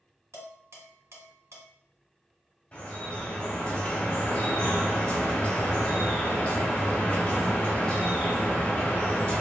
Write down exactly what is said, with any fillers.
(no speech)